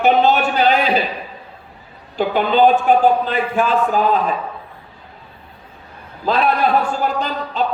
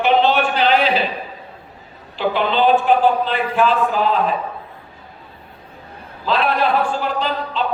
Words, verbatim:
कन्नौज में आए हैं तो कन्नौज का तो अपना इतिहास रहा है। महाराजा हर्षवर्धन